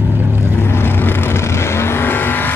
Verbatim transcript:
(no speech)